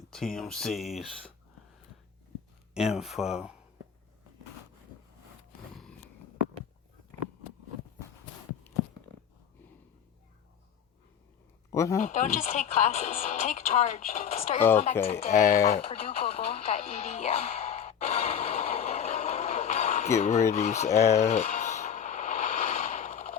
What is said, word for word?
T M C's info. What happened? Don't just take classes. Take charge. Start your okay, comeback today uh, at purdue global dot e d u. Get rid of these ads.